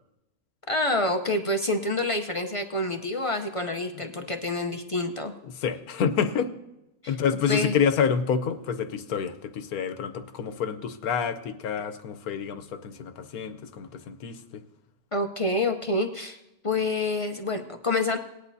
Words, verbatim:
Ah, ok, pues sí entiendo la diferencia de cognitivo a psicoanalista, el por qué atienden distinto. Sí. Entonces, pues yo sí Ve, quería saber un poco, pues, de tu historia, de tu historia, de pronto, cómo fueron tus prácticas, cómo fue, digamos, tu atención a pacientes, cómo te sentiste. ok, ok. Pues bueno, comenzando.